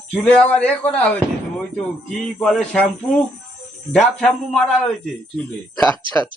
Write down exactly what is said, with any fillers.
চুলে আবার এ করা হয়েছে, ওই তো কি বলে শ্যাম্পু, ডাব শ্যাম্পু মারা হয়েছে চুলে। আচ্ছা আচ্ছা।